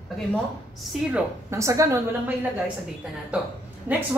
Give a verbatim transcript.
Lagay mo zero. Nang sa ganun, walang mailagay sa data na to. Next